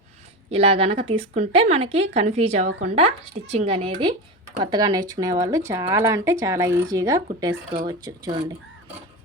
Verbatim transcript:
ఇలా గనక తీసుకుంటే మనకి కన్ఫ్యూజ్ అవ్వకుండా స్టిచ్చింగ్ అనేది కొత్తగా నేర్చుకునే వాళ్ళు చాలా అంటే చాలా ఈజీగా కుట్టేసుకోవచ్చు. చూడండి.